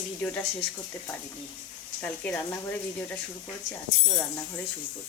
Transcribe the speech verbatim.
ভিডিওটা শেষ করতে পারিনি। কালকে রান্নাঘরে ভিডিওটা শুরু করেছি, আজকেও রান্নাঘরে শুরু করছি।